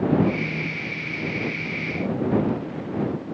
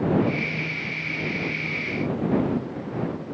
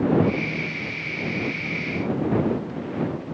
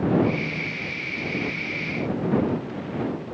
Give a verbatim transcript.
(no speech)